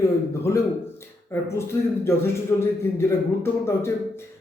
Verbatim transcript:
হলেও প্রস্তুতি কিন্তু যথেষ্ট চলছে। কিন্তু যেটা গুরুত্বপূর্ণ তা হচ্ছে